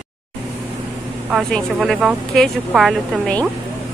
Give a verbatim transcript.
Ó, gente, eu vou levar um queijo coalho também.